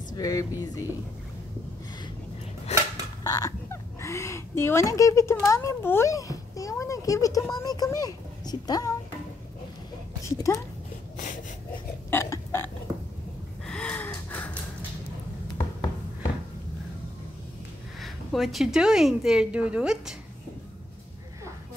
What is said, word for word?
It's very busy. Do you want to give it to mommy, boy? Do you want to give it to mommy? Come here. Sit down. Sit down. What you doing there, Dudut?